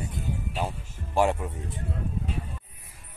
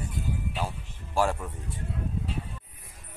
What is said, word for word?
Então, bora pro vídeo.